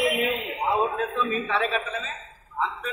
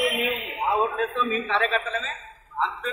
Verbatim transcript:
మేము ఆ ఓట్లు వేస్తాం, మేము కార్యకర్తలమే.